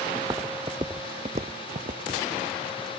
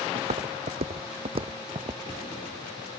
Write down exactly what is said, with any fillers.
(no speech)